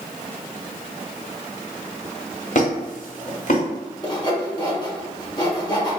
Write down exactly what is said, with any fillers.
(no speech)